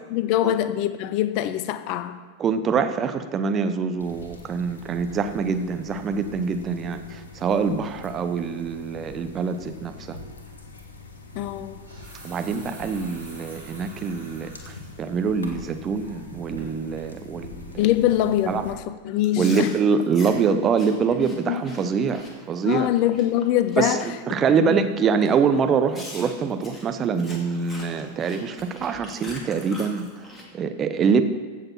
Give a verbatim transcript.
الجو بدأ بيبقى بيبدأ يسقّع. كنت رايح في آخر تمانية زوزو وكان كانت زحمة جدًا، زحمة جدًا، جدًا يعني، سواء البحر أو ال البلد ذات نفسها. آه. وبعدين بقى ال هناك ال بيعملوا الزيتون وال وال اللِّب الأبيض ما تفكّرنيش. واللِّب ال الأبيض آه، اللِّب الأبيض بتاعهم فظيع، فظيع. آه، اللِّب الأبيض ده بس خلّي بالِك يعني أول مرّة رُحت رُحت مطروح مثلًا من تقريبًا مش فاكر عشر سنين تقريبًا، آآ اللِّب